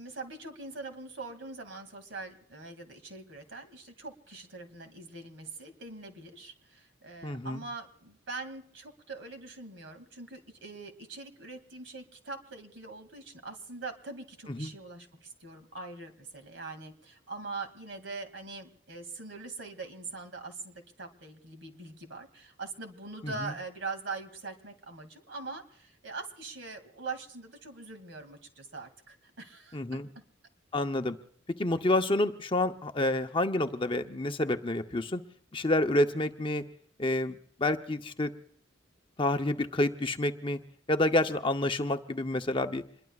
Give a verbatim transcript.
Mesela birçok insana bunu sorduğum zaman sosyal medyada içerik üreten, işte çok kişi tarafından izlenilmesi denilebilir. Hı Eee, hı. ama ben çok da öyle düşünmüyorum. Çünkü iç eee, içerik ürettiğim şey kitapla ilgili olduğu için aslında tabii ki Hı çok hı. kişiye ulaşmak istiyorum, ayrı mesele yani. Ama yine de, hani, eee, sınırlı sayıda insanda aslında kitapla ilgili bir bilgi var. Aslında bunu Hı hı. da, eee, biraz daha yükseltmek amacım ama, eee, az kişiye ulaştığında da çok üzülmüyorum açıkçası artık. Hı hı. Anladım. Peki motivasyonun şu an ha eee, hangi noktada ve ne sebeple yapıyorsun? Bir şeyler üretmek mi? Eee, belki, işte, tarihe bir kayıt düşmek mi ya da gerçekten anlaşılmak gibi mesela bir